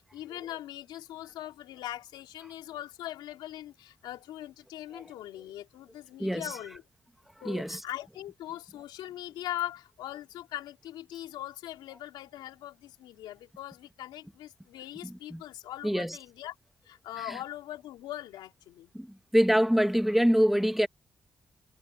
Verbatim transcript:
Even a major source of relaxation is also available in uh, through entertainment only, through this media Yes. only. So Yes. I think those social media also connectivity is also available by the help of this media, because we connect with various peoples all over the Yes. India, uh, all over the world actually. Without multimedia, nobody can